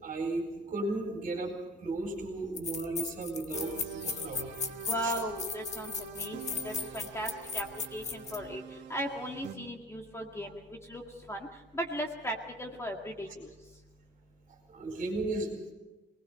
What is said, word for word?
I couldn't get up close to Mona Lisa without the crowd. Wow, that sounds amazing. That's a fantastic application for it. I have only seen it used for gaming, which looks fun but less practical for everyday use. Uh, gaming is